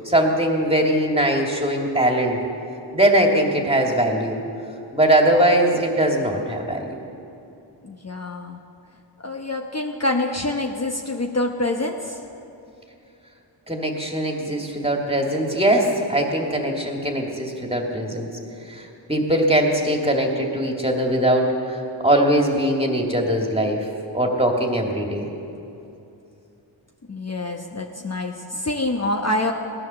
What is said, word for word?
something very nice, showing talent, then I think it has value. But otherwise, it does not have value. Yeah. Uh, yeah. Can connection exist without presence? Connection exists without presence. Yes, I think connection can exist without presence. People can stay connected to each other without always being in each other's life or talking every day. Yes, that's nice. Same. uh, I